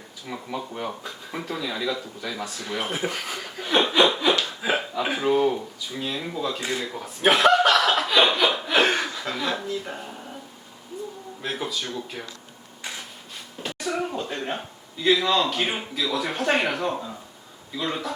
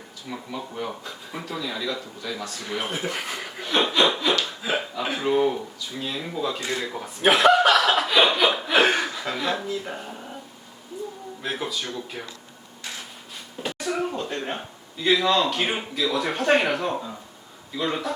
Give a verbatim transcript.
정말 고맙고요. 혼돈이 아리가또 고자이마스고요. 앞으로 중이의 행보가 기대될 것 같습니다. 감사합니다. 메이크업 지우고 올게요. 쓰는 거 어때 그냥? 이게 형 기름 이게 어차피 화장이라서 어. 이걸로 딱